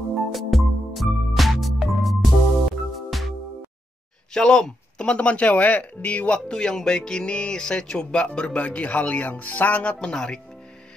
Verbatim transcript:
Shalom teman-teman cewek, di waktu yang baik ini saya coba berbagi hal yang sangat menarik